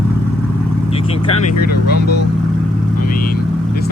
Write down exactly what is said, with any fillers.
You can kind of hear the rumble. I mean,